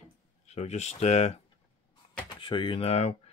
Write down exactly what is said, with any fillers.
So just uh, show you now.